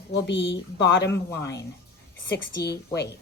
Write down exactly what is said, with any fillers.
will be bottom line, sixty weight.